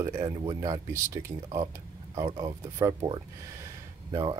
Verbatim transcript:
end would not be sticking up out of the fretboard. Now